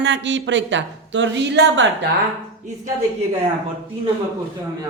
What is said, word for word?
ना कि प्रयोक्ता, तो रीला बटा इसका देखिएगा यहाँ पर तीन नंबर क्वेश्चन हमें